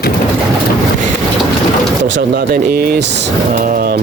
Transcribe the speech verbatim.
Itong sound natin is um,